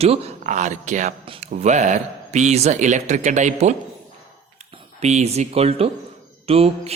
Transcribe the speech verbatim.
to r cap, where P is the electric dipole, P is equal to two